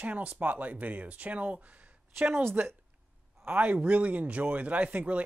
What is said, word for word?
channel spotlight videos, channel channels that I really enjoy, that I think really